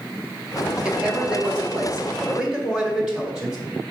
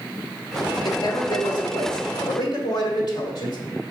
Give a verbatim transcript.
If ever there was a place wherein the void of intelligence